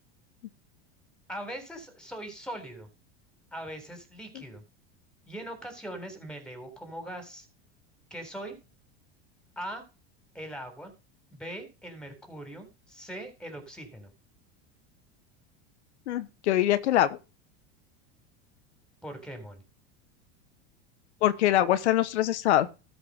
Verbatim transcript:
A veces soy sólido, a veces líquido, y en ocasiones me elevo como gas. ¿Qué soy? A, el agua, B, el mercurio, C, el oxígeno. Mm, Yo diría que el agua, ¿Por qué, Moni? porque el agua está en los tres estados.